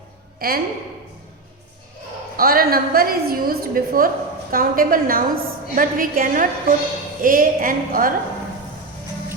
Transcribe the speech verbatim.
N or a number is used before countable nouns, but we cannot put a, n or